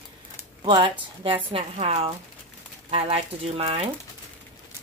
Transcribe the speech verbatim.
But that's not how I like to do mine.